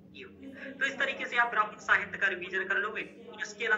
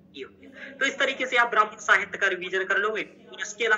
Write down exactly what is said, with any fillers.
की हुई है। तो इस तरीके से आप ब्राह्मण साहित्य का रिवीजन कर लोगे। और इसके अलावा